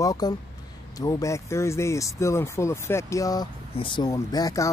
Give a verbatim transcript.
Welcome. Throwback Thursday is still in full effect, y'all, and so I'm back out.